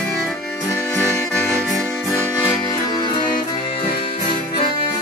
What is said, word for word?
(no speech)